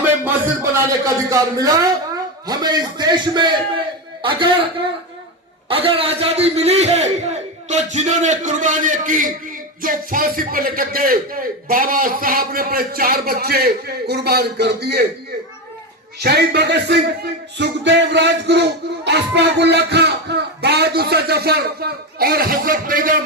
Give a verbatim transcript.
हमें मस्जिद बनाने का अधिकार मिला। हमें इस देश में अगर अगर आजादी मिली है तो जिन्होंने कुर्बानियां की, जो फांसी पर लटक गए, बाबा साहब ने अपने चार बच्चे कुर्बान कर दिए। शहीद भगत सिंह, सुखदेव राजगुरु, अशफाक उल्लाह खां, बहादुर शाह जफर और हजरत